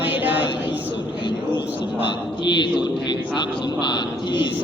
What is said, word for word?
ไม่ได้ที่สุดแห่งรูปสมบัติที่สุดแห่งทรัพย์สมบัติที่